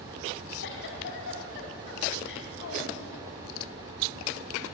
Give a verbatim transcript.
(no speech)